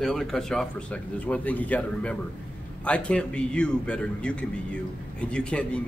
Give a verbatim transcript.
I'm going to cut you off for a second. There's one thing you got to remember. I can't be you better than you can be you, and you can't be me